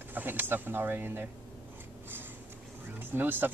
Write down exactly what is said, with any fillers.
I think the stuffing already in there. Really? Smooth stuff.